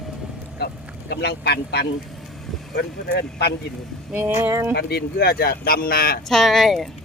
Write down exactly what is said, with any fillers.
กำลังปั่นปั่นเพื่อนเพื่อนปั่นดินปั่นดินเพื่อจะดำนาใช่